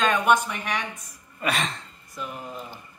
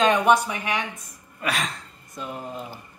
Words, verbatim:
uh, wash my hands. So